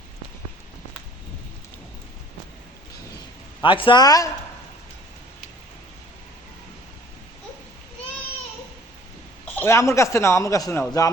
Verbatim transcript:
Aksa? ওই আমার কাছে নাও, আমার কাছে নাও যা।